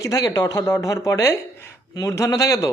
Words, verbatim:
কি থাকে ট ঠ ড ঢর পরে মূর্ধন্য থাকে তো